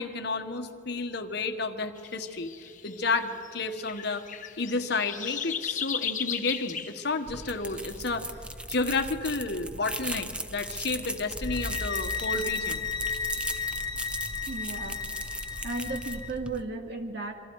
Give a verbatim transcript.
You can almost feel the weight of that history. The jagged cliffs on the either side make it so intimidating. It's not just a road, it's a geographical bottleneck that shape the destiny of the whole region. Yeah, and the people who live in that